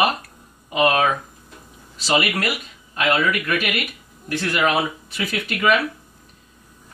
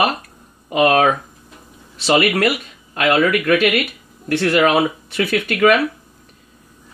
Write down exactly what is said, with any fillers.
or solid milk. I already grated it. This is around three hundred fifty gram.